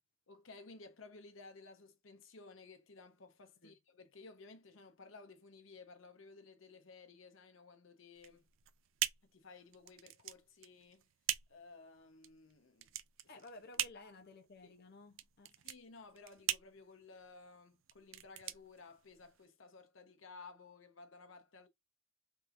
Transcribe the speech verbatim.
Ok, quindi è proprio l'idea della sospensione che ti dà un po' Sì. fastidio, perché io ovviamente cioè, non parlavo dei funivie, parlavo proprio delle teleferiche, sai, no? Quando ti, ti fai tipo quei percorsi... ehm, Eh, vabbè, però quella è una effettivamente. teleferica, no? Eh. Sì, no, però dico proprio col, con l'imbragatura appesa a questa sorta di cavo che va da una parte all'altra.